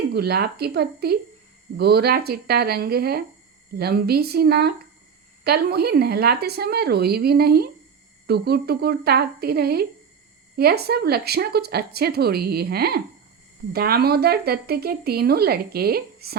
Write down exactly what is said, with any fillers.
गुलाब की पत्ती, गोरा चिट्टा रंग है, लंबी सी नाक, कल मुझे नहलाते समय रोई भी नहीं, टुकुर टुकुर ताकती रही। यह सब लक्षण कुछ अच्छे थोड़ी ही हैं। दामोदर दत्त के तीनों लड़के